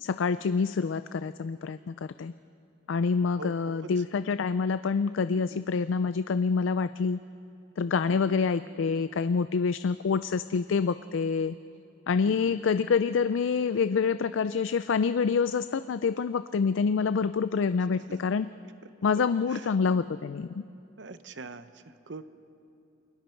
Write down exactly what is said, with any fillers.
सकाळची मी सुरुवात करायचा मी प्रयत्न करते. आणि मग हो, अ, खूपच दिवसाच्या सुंदर. टायमाला पण कधी अशी प्रेरणा माझी कमी मला वाटली, तर गाणे वगैरे ऐकते, काही मोटिव्हेशनल कोट्स असतील ते बघते आणि कधी-कधी तर मी वेगवेगळे प्रकारचे असे फनी व्हिडिओज असतात ना, ते पण बघते मी. त्यांनी मला भरपूर प्रेरणा भेटते, कारण माझा मूड चांगला होतो त्यानी. अच्छा, अच्छा. खूप